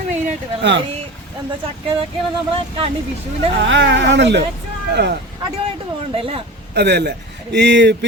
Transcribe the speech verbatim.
മെയിനായിട്ട് വെള്ളരി എന്താ ചക്ക ഇതൊക്കെയാണ് നമ്മളെ കണി വിഷുവിന് ആണല്ലോ അടിപൊളിയായിട്ട് പോകണ്ടല്ലേ. അതെ അല്ലേ. ഈ